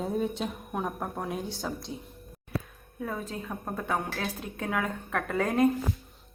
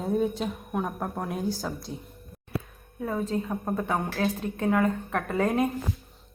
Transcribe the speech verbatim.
ਇਹਦੇ ਵਿੱਚ ਹੁਣ ਆਪਾਂ ਪਾਉਣੇ ਆ ਜੀ ਸਬਜ਼ੀ। ਲਓ ਜੀ ਆਪਾਂ ਬਤਾਊ ਇਸ ਤਰੀਕੇ ਨਾਲ ਕੱਟ ਲਏ ਨੇ